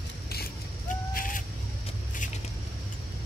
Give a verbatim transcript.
(no speech)